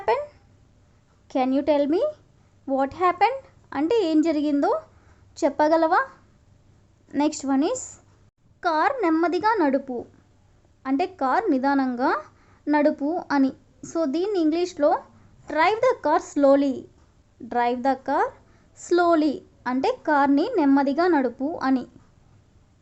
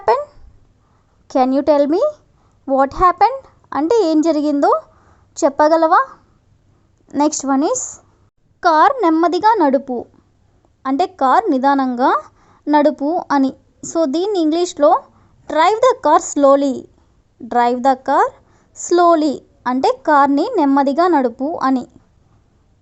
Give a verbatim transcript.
Happen? Can you tell me what happen అంటే ఏం జరిగిందో చెప్పగలవా? నెక్స్ట్ వన్ ఈస్ కార్ నెమ్మదిగా నడుపు అంటే కార్ నిదానంగా నడుపు అని. సో దీన్ని ఇంగ్లీష్లో drive the car slowly, drive the car slowly అంటే కార్ని నెమ్మదిగా నడుపు అని.